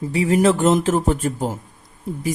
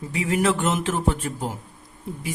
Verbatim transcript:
বিভিন্ন গ্রন্থের উপজীব্য।